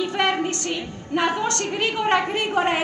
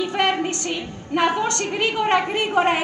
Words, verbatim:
κυβέρνηση να δώσει γρήγορα γρήγορα